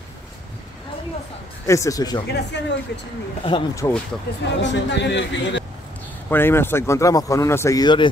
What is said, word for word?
Ese soy yo. Gracias, me voy pechando. Ah, mucho gusto. Bueno, ahí nos encontramos con unos seguidores